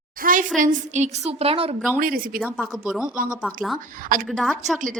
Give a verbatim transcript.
Hi friends, இன்னைக்கு சூப்பரான ஒரு ப்ரௌனி ரெசிபி தான் பார்க்க போகிறோம். வாங்க பார்க்கலாம். அதுக்கு டார்க் சாக்லேட்